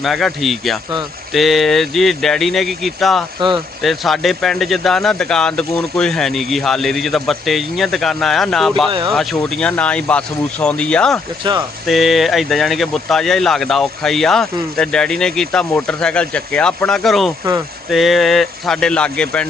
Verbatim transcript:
ਮੈਂ ਕਿਹਾ ਠੀਕ ਆ। ਤੇ ਜੀ ਡੈਡੀ ਨੇ ਕੀ ਕੀਤਾ ਤੇ ਸਾਡੇ ਪਿੰਡ ਜਿੱਦਾਂ ਨਾ ਦੁਕਾਨ ਦਕੂਨ ਕੋਈ ਹੈ ਨੀ ਗੀ ਹਾਲੇ ਦੀ, ਜਿੱਦਾਂ ਬੱਤੇ ਜਿਹੀਆਂ ਦੁਕਾਨਾਂ ਆ ਨਾ ਆ ਛੋਟੀਆਂ, ਨਾ ਹੀ ਬੱਸ ਬੁੱਸ ਆਉਂਦੀ ਆ। ਅੱਛਾ। ਤੇ ਏਦਾਂ ਜਾਣੀ ਕਿ ਬੁੱਤਾ ਜਿਹਾ ਹੀ ਲੱਗਦਾ, ਔਖਾ ਹੀ ਆ। ਤੇ ਡੈਡੀ ਨੇ ਕੀਤਾ ਮੋਟਰਸਾਈਕਲ ਚੱਕਿਆ ਆਪਣਾ ਘਰੋਂ ਤੇ ਸਾਡੇ ਲਾਗੇ ਪਿੰਡ